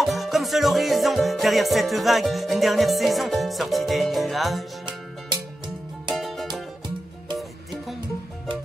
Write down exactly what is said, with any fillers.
comme seul horizon. Derrière cette vague, une dernière saison sortie des nuages.